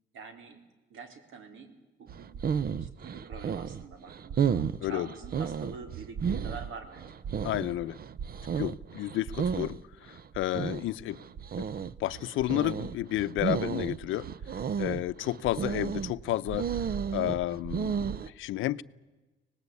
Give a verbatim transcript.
Yani gerçekten, hani, bu çok Hımm. ciddi bir problem Hımm. aslında baktığımız zaman. Hımm. Öyle, öyle. Çağımızın hastalığı dedikleri kadar var bence. Aynen öyle. Yok, yüzde yüz katılıyorum. Eee, ins e başka sorunları bir beraberinde getiriyor. Eee, çok fazla evde, çok fazla, emm, şimdi hem